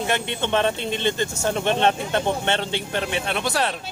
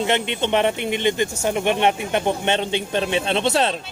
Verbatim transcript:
Hanggang dito marating nila dito sa lugar nating Tapok, meron ding permit. Ano po, sir?